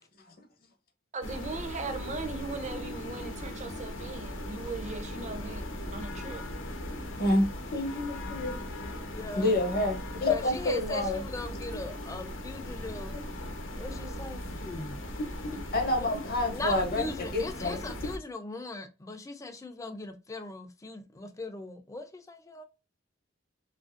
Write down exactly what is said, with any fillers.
Cause if you ain't had the money, you wouldn't have even went and turned yourself in. You would just, you know, be on a trip. Mm. Yeah, her. So she had said she was gonna get a, a fugitive. What she say? I know what I'm Not a fugitive. It's, it's a fugitive warrant, but she said she was gonna get a federal, a federal. What did she say she was?